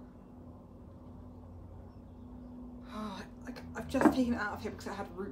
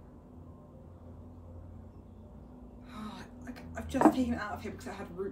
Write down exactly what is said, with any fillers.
Oh, like I've just taken it out of here because I had root